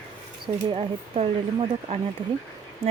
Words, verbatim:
so हे आहेत तळलेले मोदक आणि आता हे